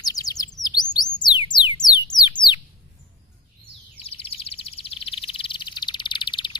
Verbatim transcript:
(no speech)